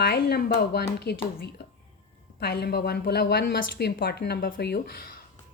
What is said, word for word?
Pile number one के जो pile number one बोला, one must be important number for you.